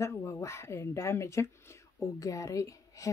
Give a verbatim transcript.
waa wax damage oo gaaray